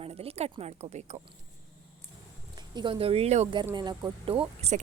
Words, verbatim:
ಪ್ರಮಾಣದಲ್ಲಿ ಕಟ್ ಮಾಡ್ಕೋಬೇಕು. ಈಗ ಒಂದು ಒಳ್ಳೆ ಒಗ್ಗರಣೆನ ಕೊಟ್ಟು